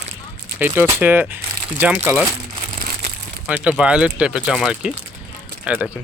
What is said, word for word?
এইটা হচ্ছে জাম কালার, অনেকটা ভায়োলেট টাইপের জাম আর কি। এই দেখেন